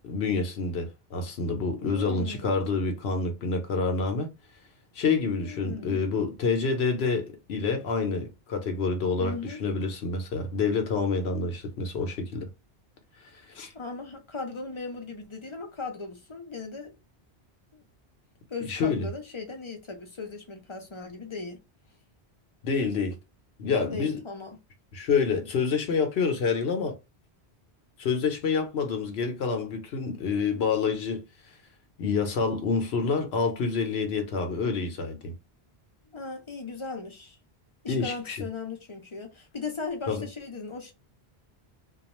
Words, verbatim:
bünyesinde aslında bu Özal'ın Hmm. çıkardığı bir kanun hükmünde kararname. Şey gibi düşün, Hmm. e, bu T C D D ile aynı kategoride Hı olarak hı. düşünebilirsin mesela. Devlet Hava Meydanları işletmesi o şekilde. Ama ha- kadrolu memur gibi de değil ama kadrolusun. Yine de öz Şöyle, hakların şeyden iyi tabii. Sözleşmeli personel gibi değil. değil değil. Ya biz Değil, tamam. şöyle sözleşme yapıyoruz her yıl ama sözleşme yapmadığımız geri kalan bütün e, bağlayıcı yasal unsurlar altı yüz elli yediye tabi. Öyle izah edeyim. Ha, iyi, güzelmiş. İş Değişik bir garantisi şey. önemli çünkü ya. Bir de sen başta Tabii. şey dedin. O